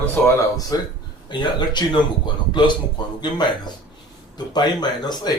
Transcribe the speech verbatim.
સવાલ આવશે અહીંયા આગળ ચિહ્ન મૂકવાનું, પ્લસ મૂકવાનું કે માઇનસ. તો પાઈ માઇનસ